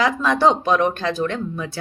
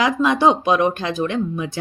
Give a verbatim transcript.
ગુજરાતમાં તો પરોઠા જોડે મજા